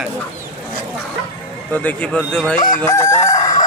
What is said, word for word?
तो देखी पारे भाई गंजाटा